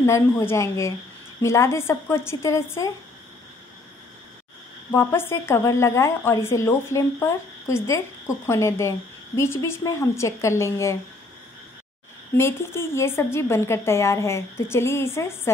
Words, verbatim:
नरम हो जाएंगे। मिला दें सबको अच्छी तरह से। वापस से कवर लगाएं और इसे लो फ्लेम पर कुछ देर कुक होने दें। बीच बीच में हम चेक कर लेंगे। मेथी की ये सब्ज़ी बनकर तैयार है, तो चलिए इसे सर्व